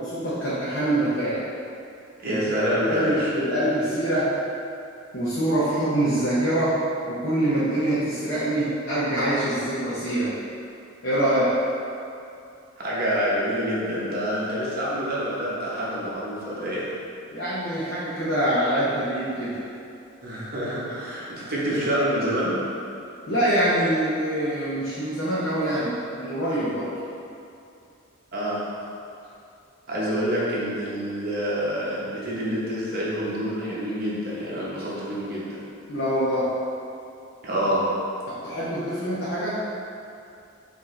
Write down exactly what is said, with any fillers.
صوتك كان أهم رجالة. يا سلام. تعيش في القلب سيرة وصورة في حضن الذاكرة، وكل ما الدنيا تسرقني أرجع أعيش الذكرى سيرة. إيه رأيك؟ حاجة جميلة جدا. ده أنت لسه عامله ده ولا أنت حاجة معروفة زيك؟ يعني حاجة كده على قد الإيد كده. أنت بتكتب شعر من زمان؟ لا يعني مش من زمان أوي، يعني من قريب برضه. آه عايز أقول لك إن البيتين اللي أنت لسه قايلهم دول حلوين جدا، يعني أنا انبسطت بيهم جدا. لا والله. آه. طب تحب تضيف لي أنت حاجة؟